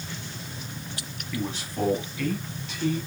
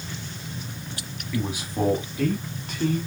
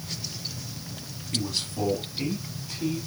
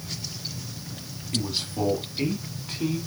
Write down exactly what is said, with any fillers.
It was for eighteen